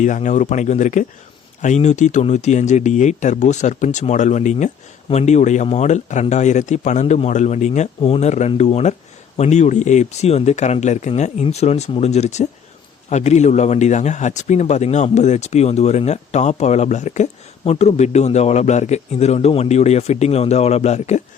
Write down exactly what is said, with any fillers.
இதாங்க ஒரு பணிக்கு வந்திருக்கு. ஐநூற்றி தொண்ணூற்றி அஞ்சு டிஐ டர்போ சர்பஞ்ச் மாடல் வண்டிங்க. வண்டியுடைய மாடல் ரெண்டாயிரத்தி பன்னெண்டு மாடல் வண்டிங்க. ஓனர் ரெண்டு ஓனர். வண்டியுடைய எப்சி வந்து கரண்டில் இருக்குங்க. இன்சூரன்ஸ் முடிஞ்சிருச்சு. அக்ரியில் உள்ள வண்டி தாங்க. ஹெச்பின்னு பார்த்தீங்கன்னா ஐம்பது ஹெச்பி வந்து வருங்க. டாப் அவைலபிளாக இருக்குது மற்றும் பெட்டு வந்து அவைலபிளாக இருக்குது. இது ரெண்டும் வண்டியுடைய ஃபிட்டிங்கில் வந்து அவைலபிளாக இருக்குது.